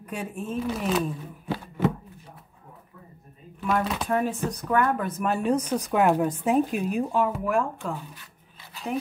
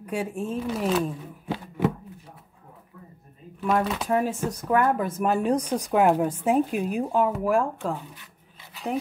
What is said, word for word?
Good evening, my returning subscribers, my new subscribers. Thank you. You are welcome.